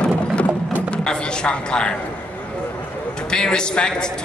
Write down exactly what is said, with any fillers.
Ravi Shankar. To pay respect to